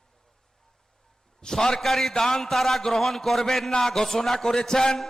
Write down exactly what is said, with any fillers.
সরকারি দান তারা গ্রহণ করবেন না ঘোষণা করেছেন।